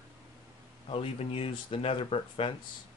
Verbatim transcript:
I'll even use the nether brick fence.